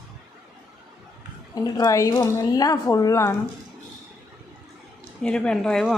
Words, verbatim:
അതിൻ്റെ ഡ്രൈവും എല്ലാം ഫുള്ളാണ്. ഈ ഒരു പെൻ ഡ്രൈവാണ്.